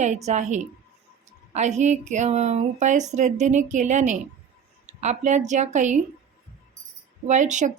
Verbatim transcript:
द्यायचा आहे. ही उपाय श्रद्धेने केल्याने आपल्या ज्या काही वाईट शक्ती